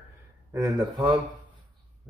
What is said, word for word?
And then the pump,